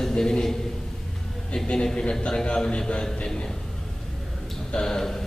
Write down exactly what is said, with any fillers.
දෙවෙනි එක්දින ක්‍රිකට් තරඟාවලිය පැවැත්වෙන්නේ